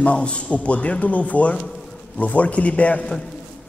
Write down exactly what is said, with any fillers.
Irmãos, o poder do louvor, louvor que liberta,